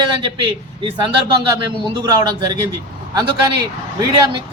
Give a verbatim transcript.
అని చెప్పి ఈ సందర్భంగా మేము ముందుకు రావడం జరిగింది. అందుకని మీడియా